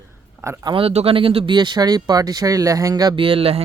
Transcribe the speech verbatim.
আর আমাদের দোকানে কিন্তু বিয়ের শাড়ি, পার্টি শাড়ি, লেহেঙ্গা, বিয়ের লেহেঙ্গা